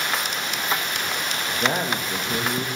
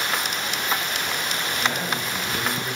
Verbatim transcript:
Yeah.